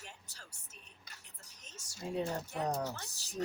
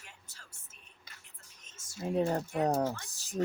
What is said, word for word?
Get toasty. It's a pastry. I ended up uh,